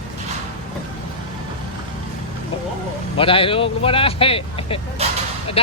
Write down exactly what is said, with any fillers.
บ่ได้ลูกบ่ได้